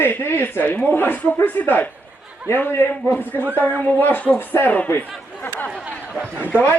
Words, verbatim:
Дивіться, йому важко присідати. Я, я йому скажу, там йому важко все робити. Давай.